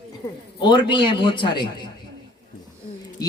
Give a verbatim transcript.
और भी हैं बहुत सारे।